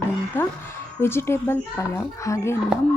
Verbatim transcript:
ಅಂತ ವೆಜಿಟೇಬಲ್ ಪಲಾವ್ ಹಾಗೆ ನಮ್ಮ